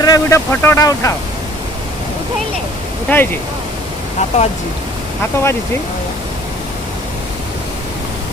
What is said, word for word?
गोटे फोटोटा उठाओ उठाइले उठाई छी हाथ बाजी हाथ बाजी छी